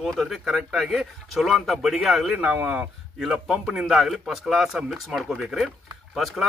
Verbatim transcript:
ತಗೊಂಡ್ರೆ ಕರೆಕ್ಟ್ ಆಗಿ ಚಲೋ ಅಂತ ಬಡಿಗೆ ಆಗಲಿ ನಾವು ಇಲ್ಲ ಪಂಪ್ನಿಂದ ಆಗಲಿ first class mix ಮಾಡ್ಕೋಬೇಕ್ರಿ. First class